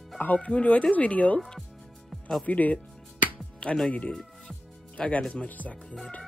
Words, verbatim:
I hope you enjoyed this video. I hope you did. I know you did. I got as much as I could.